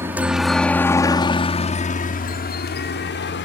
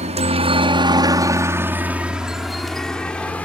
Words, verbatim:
(no speech)